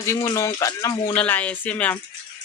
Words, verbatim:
Di mo nong kan na muna la ese ma'am